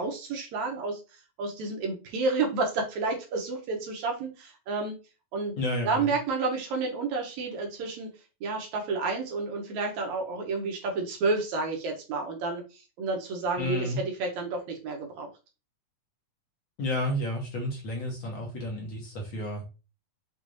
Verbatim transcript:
rauszuschlagen aus aus diesem Imperium, was da vielleicht versucht wird zu schaffen. Ähm, und Ja, da ja. merkt man, glaube ich, schon den Unterschied, äh, zwischen, ja, Staffel eins und und vielleicht dann auch auch irgendwie Staffel zwölf, sage ich jetzt mal. Und dann um dann zu sagen: „Ne, das Mhm. hätte ich vielleicht dann doch nicht mehr gebraucht.“ Ja, ja, stimmt. Länge ist dann auch wieder 'n Indiz dafür